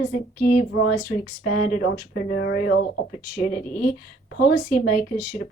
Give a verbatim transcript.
that give rise to an expanded entrepreneurial opportunity, policymakers should